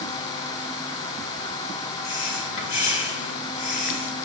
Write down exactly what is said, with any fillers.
(no speech)